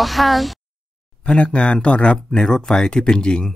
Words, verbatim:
พนักงานต้อนรับในรถไฟที่เป็นหญิง